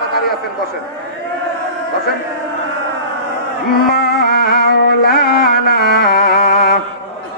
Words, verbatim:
দাঁড়িয়ে আছেন, বসেন বসেন। মাওলানা